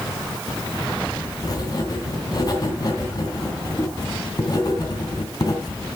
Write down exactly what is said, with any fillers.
(no speech)